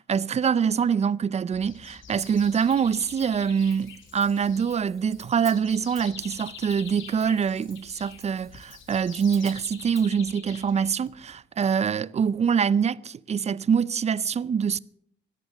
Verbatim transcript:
Heu, c'est très intéressant l'exemple que tu as donné parce que notamment aussi, hem, un ado, heu, des trois adolescents là qui sortent, heu, d'école, heu, ou qui sortent, heu heu, d'université ou je ne sais quelle formation, heu, auront la niaque et cette motivation de